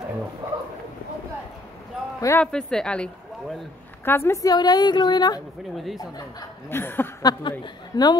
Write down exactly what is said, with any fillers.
What you have to say, Ali? Well, because I see how the eagle, you know? I'm finished with this and then no more. No more.